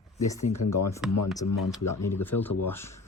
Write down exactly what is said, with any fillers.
this thing can go on for months and months without needing a filter wash.